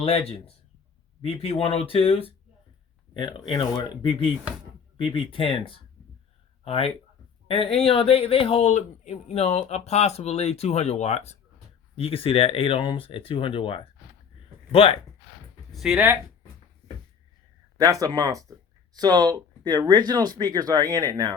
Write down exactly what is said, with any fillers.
Legends, B P one oh twos, you know, B P B P tens, all right, and, and you know they they hold you know approximately two hundred watts. You can see that eight ohms at two hundred watts, but see that that's a monster. So the original speakers are in it now.